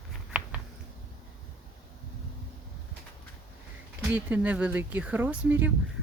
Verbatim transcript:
Квіти невеликих розмірів,